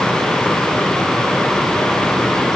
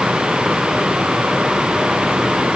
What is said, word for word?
(no speech)